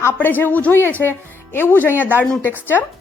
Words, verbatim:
આપણે જેવું જોઈએ છે એવું જ અહીંયા દાળનું ટેક્સચર